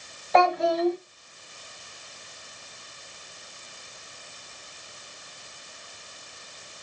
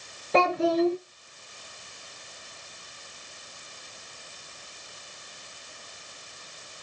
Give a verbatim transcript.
Daddy.